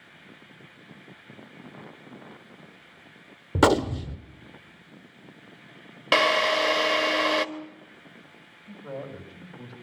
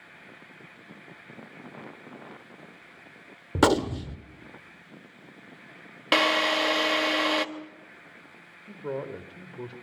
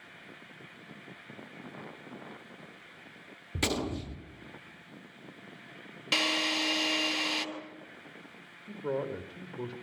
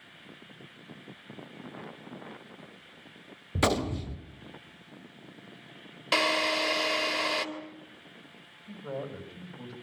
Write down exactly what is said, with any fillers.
Bro,